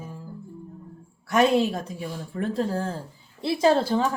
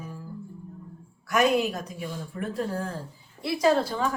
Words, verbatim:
가위 같은 경우는 블런트는 일자로 정확하게